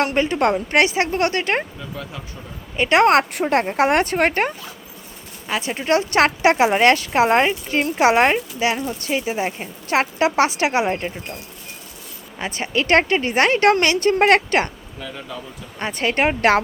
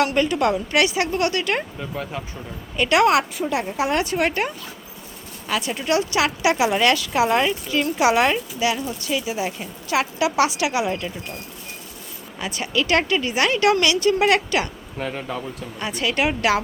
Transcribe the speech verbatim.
Long বেল্টও পাবেন। Price থাকবে কত এটা? এটাও আটশো টাকা। কালার আছে কয়টা? আচ্ছা টোটাল চারটা colour, ash colour, cream colour, দেন হচ্ছে এটা দেখেন চারটা পাঁচটা কালার এটা টোটাল। আচ্ছা এটা একটা ডিজাইন, এটাও মেন চেম্বার একটা, আচ্ছা এটাও ডাবল